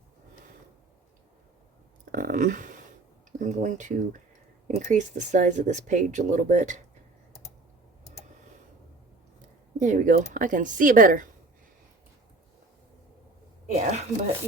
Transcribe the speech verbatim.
Um, I'm going to increase the size of this page a little bit. There we go. I can see it better. Yeah, but